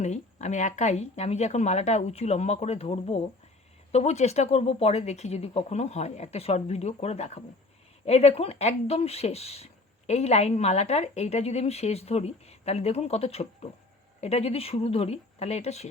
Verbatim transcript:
নেই, আমি একাই। আমি যে এখন মালাটা উঁচু লম্বা করে ধরবো, তবুও চেষ্টা করব, পরে দেখি যদি কখনো হয় একটা শর্ট ভিডিও করে দেখাবো। এই দেখুন একদম শেষ এই লাইন মালাটার, এইটা যদি আমি শেষ ধরি তাহলে দেখুন কত ছোট্ট, এটা যদি শুরু ধরি তাহলে এটা শেষ।